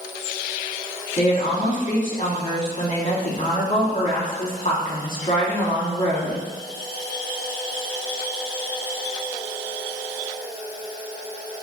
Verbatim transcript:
They had almost reached Elmhurst when they met the Honorable Erastus Hopkins driving along the road.